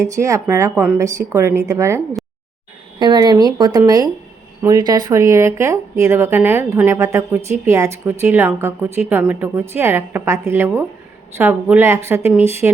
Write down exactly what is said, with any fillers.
নিয়েছি, আপনারা কম বেশি করে নিতে পারেন। এবারে আমি প্রথমেই মুড়িটা সরিয়ে রেখে দিয়ে দেবো এখানে ধনে পাতা কুচি, পেঁয়াজ কুচি, লঙ্কা কুচি, টমেটো কুচি আর একটা পাতিলেবু, সবগুলো একসাথে মিশিয়ে